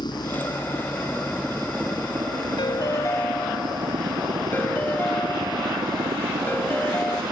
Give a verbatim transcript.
(no speech)